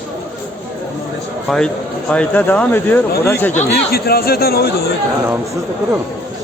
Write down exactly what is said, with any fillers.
Kayıt, kayıta devam ediyor. O da çekilmiş. İlk itiraz eden oydu. oydu. Namussuzluk oğlum.